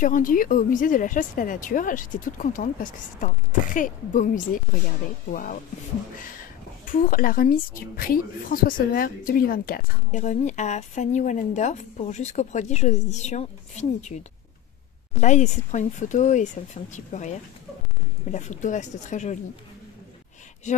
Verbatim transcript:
Je suis rendue au musée de la chasse et la nature. J'étais toute contente parce que c'est un très beau musée. Regardez, waouh! Pour la remise du prix François Sauveur deux mille vingt-quatre. Il est remis à Fanny Wallendorf pour Jusqu'au prodige aux éditions Finitude. Là, il essaie de prendre une photo et ça me fait un petit peu rire. Mais la photo reste très jolie.